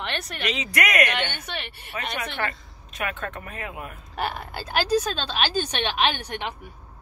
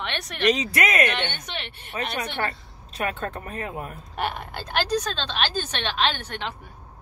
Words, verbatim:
I didn't say that. Yeah, you did. No, I didn't say it. Why are you trying to crack, trying to crack on my hairline? I, I, I didn't say nothing. I didn't say that. I didn't say nothing.